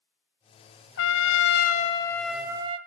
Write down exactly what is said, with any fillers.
(no speech)